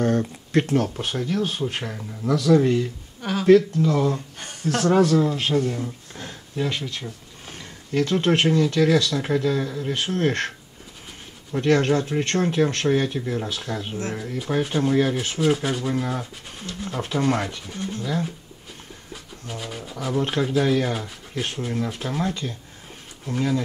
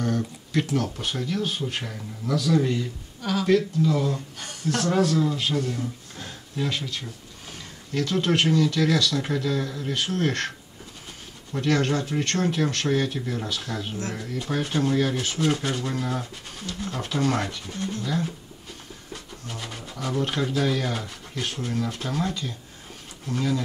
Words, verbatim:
Пятно посадил случайно, назови. Ага. Пятно. И сразу шедевр. Я шучу. И тут очень интересно, когда рисуешь, вот я же отвлечен тем, что я тебе рассказываю, да. И поэтому я рисую как бы на автомате, угу. Да? А вот когда я рисую на автомате, у меня